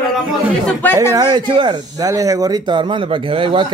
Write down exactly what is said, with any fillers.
Hey, mira, a ver, Sugar, dale ese gorrito a Armando para que se vea igual que